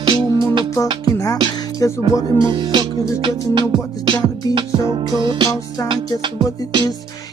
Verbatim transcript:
room on the fucking hot. Guess what the motherfuckers is getting know what it's trying to be. So cold outside, guess what it is.